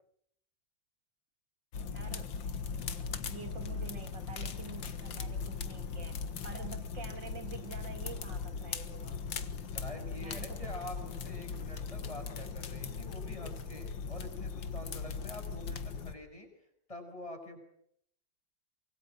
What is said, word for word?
ये तो मुझे नहीं पता, लेकिन घर जाने की ठीक है। और बस कैमरे में दिख जाना ये कहाँ तक लाइव होगा। लाइव ये है कि आप उनसे एक मिनट तक बात क्या कर रहे हैं कि वो भी हंस के, और इतने सुल्तानगढ़ में आप दो मिनट तक खड़े नहीं, तब वो आके